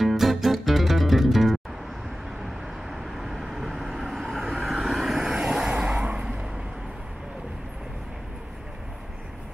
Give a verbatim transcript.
(no speech)